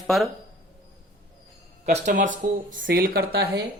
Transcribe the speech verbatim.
पर कस्टमर्स को सेल करता है